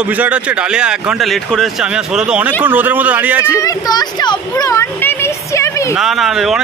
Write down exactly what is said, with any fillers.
বিষয়টা হচ্ছে ডালিয়া এক ঘন্টা লেট করে এসেছে, আমি আর সৌরভ তো অনেকক্ষণ রোদের মধ্যে দাঁড়িয়ে আছি। না না